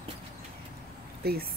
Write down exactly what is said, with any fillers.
Peace.